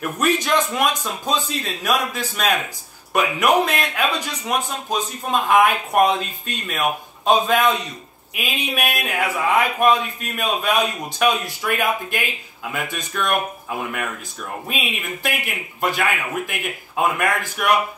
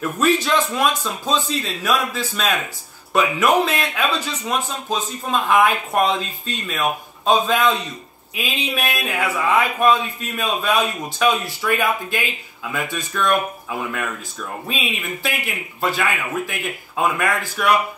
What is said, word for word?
If we just want some pussy, then none of this matters. But no man ever just wants some pussy from a high-quality female of value. Any man that has a high-quality female of value will tell you straight out the gate, I met this girl, I want to marry this girl. We ain't even thinking vagina. We're thinking, I want to marry this girl,